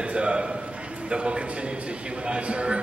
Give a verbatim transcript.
Uh, that will continue to humanize her.